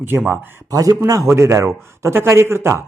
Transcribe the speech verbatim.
જેમાં ભાજપના હોદ્દેદારો તથા કાર્યકર્તા